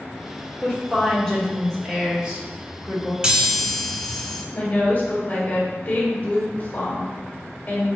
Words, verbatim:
What fine gentleman's airs, Gribble! My nose looked like a big blue plum, and